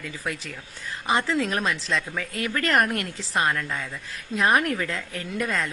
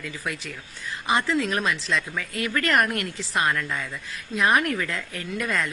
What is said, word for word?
Identify ചെയ്യാം. അത് നിങ്ങൾ മനസ്സിലാക്കുമ്പോൾ എവിടെയാണ് എനിക്ക് സ്ഥാനം ഉണ്ടായത്, ഞാനിവിടെ എൻ്റെ വാല്യൂ